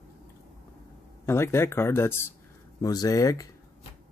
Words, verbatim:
I like that card. That's Mosaic.